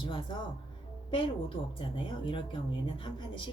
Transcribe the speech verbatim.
좋아서 뺄 오도 없잖아요. 이럴 경우에는 한 판을